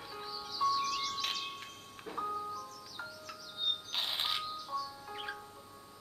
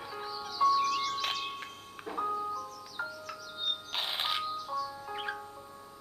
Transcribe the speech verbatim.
(no speech)